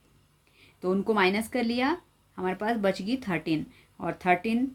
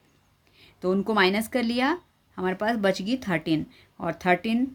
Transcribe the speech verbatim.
तो उनको माइनस कर लिया, हमारे पास बच गई थर्टीन, और थर्टीन